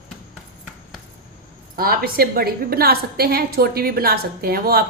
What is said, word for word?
आप इससे बड़ी भी बना सकते हैं, छोटी भी बना सकते हैं, वो आप